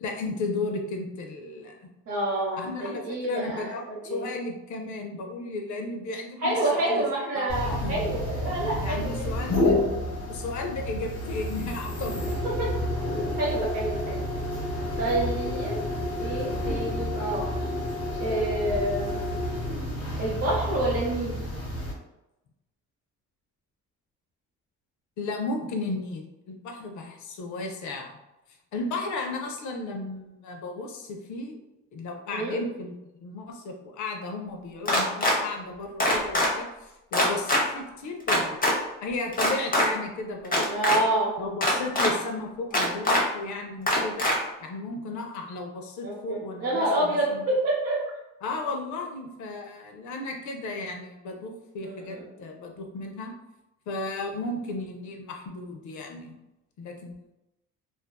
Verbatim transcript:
لأ أنتِ دورِك أنتِ ال آه، أنا على فكرة أنا ادّينا باجاوب ادّينا. سؤالِك كمان، باقول لإنه بيعجبني حلو، السؤال حلو، ما إحنا الصراحة، حلو، لا، لأ يعني حلو. سؤال ب سؤال بإجابتين أعتقد. حلو، حلو، حلو. طيب إيه تاني؟ آه، آآ البحر والّا النيل؟ لأ ممكن النيل، البحر باحسّه واسع، البحر أنا أصلًا لمّا بابُص فيه لو قاعدين إمم. في المصيف وقاعدة هُم بيعوموا وأنا قاعدة برّه كده وبتاع، لو بصّيت فيه كتير ب هي طبيعتي أنا كده ب آه. لو بصّيت للسما فوق يعني وكده، يعني ممكن أقع لو بصّيت فوق وأنا يا نهار نازلة أبيض! مثلًا آه والله، فأنا كده يعني بادوخ في إمم، حاجات إمم. بادوخ منها، فممكن النيل محدود يعني، لكن